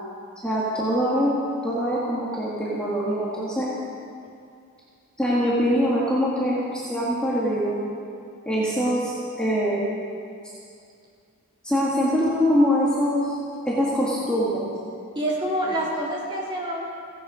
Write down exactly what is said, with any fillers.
O sea, todo es, todo es como que tecnología. Entonces, o sea, en mi opinión, es como que se han perdido esos, eh, o sea, se han perdido como esos, esas costumbres. Y es como las cosas que hacemos.